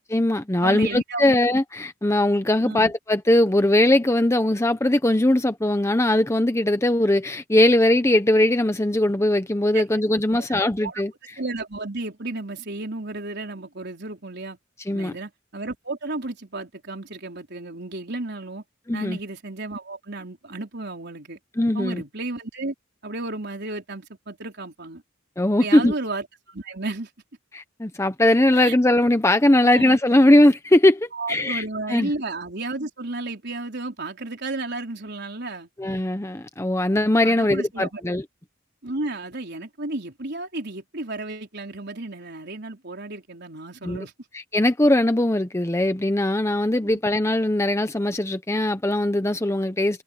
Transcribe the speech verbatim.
நிச்சயமா. நாலு அவங்க முழுக்க எளிதா நம்ம அவங்களுக்காக ம். பார்த்து, பார்த்து ஒரு வேளைக்கு வந்து அவங்க சாப்பிடுறதே கொஞ்சோண்டு சாப்பிடுவாங்க. ஆனா, அதுக்கு வந்து கிட்டத்தட்ட ஒரு ஏழு வெரைட்டி, எட்டு வெரைட்டி நம்ம செஞ்சு கொண்டு போய் வைக்கும்போது, கொஞ்சம் கொஞ்சமா போன சாப்பிட்டுட்டு புதுசுல நம்ம வந்து எப்படி நம்ம செய்யணுங்கிறதுல நமக்கு ஒரு இது இருக்கும் இல்லையா? நான் நிச்சயமா. இதெல்லாம் நான் வேற ஃபோட்டோலாம் புடிச்சு பார்த்து காமிச்சிருக்கேன் பார்த்துக்கங்க. இங்க இல்லனாலும், நான் ம்ஹ்ம். இன்னைக்கு இத செஞ்சேன் மாமா அப்படின்னு அனு அனுப்புவேன் அவங்களுக்கு. அவங்க ம்ஹ்ம். ரிப்ளை வந்து அப்படியே ஒரு மாதிரி ஒரு தம்ஸ் அப் மாத்திரம் காமிப்பாங்க. ஓ! அப்பயாவது ஒரு வார்த்தை சொன்னா என்ன? சாப்பிட்டா தானே நல்லா இருக்குன்னு சொல்ல முடியும். பார்க்க நல்லா இருக்குன்னா சொல்ல முடியும். ஒரு அ. இல்ல அதையாவது சொல்லலாம்ல. இப்பயாவது பார்க்கறதுக்காவது நல்லா இருக்குன்னு சொல்லலாம்ல. ஆஹஹ. ஓ! அந்த மாரியான அத ஒரு கூட சொல்ல எதிர்பார்ப்புகள். மாட்டாங்க. ம். அதான் எனக்கு வந்து எப்படியாவது இது எப்படி வர வைக்கலாங்கிற மாதிரி நான் நெறைய நாள் போராடியிருக்கேன்னு தான் நான் ம். சொல்லணும். எனக்கு ஒரு அனுபவம் இருக்கு இதுல. எப்படின்னா, நான் வந்து இப்படி பழைய நாள் நெறைய நாள் சமைச்சுட்டுருக்கேன். அப்பலாம் வந்து தான் சொல்லுவாங்க டேஸ்ட்